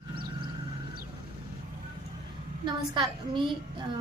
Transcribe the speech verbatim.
नमस्कार, मी